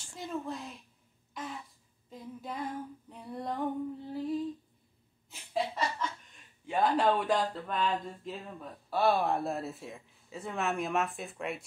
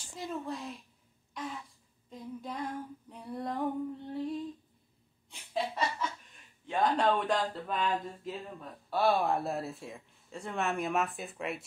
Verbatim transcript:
Been away, I've been down and lonely. Y'all know that's the vibe just giving, but oh, I love this here. This reminds me of my fifth grade